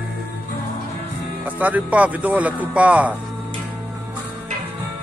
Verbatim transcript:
Astaripa video la tupa